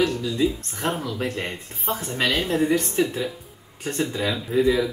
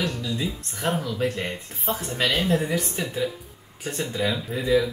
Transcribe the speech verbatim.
ولدي صغر من البيض العادي. فاك زعما على علم هذا داير ستة دراهم ثلاثة دراهم، هذا داير